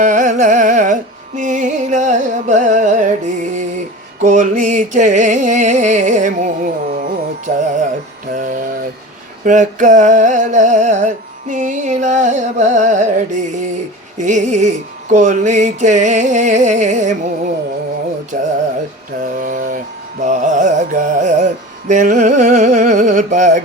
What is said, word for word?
నిలబడి కొలిచేము చట్ట ప్రక్కల నిలబడి కొలిచేము చట్ట బాగా దిల్